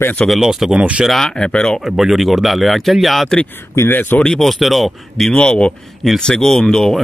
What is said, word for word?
penso che Lost conoscerà, eh, però voglio ricordarle anche agli altri, quindi adesso riposterò di nuovo il secondo